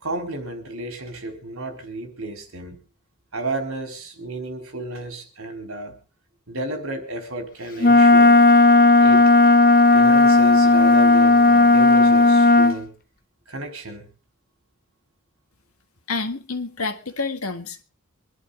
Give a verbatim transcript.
complement relationship, not replace them. Awareness, meaningfulness, and uh, deliberate effort can ensure it enhances rather than uh, diminishes human connection. And in practical terms,